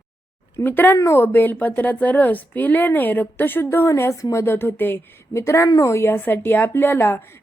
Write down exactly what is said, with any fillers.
मित्रांनो, बेलपत्राचा रस पिल्याने रक्त शुद्ध होण्यास मदत होते. मित्रांनो, यासाठी आपल्याला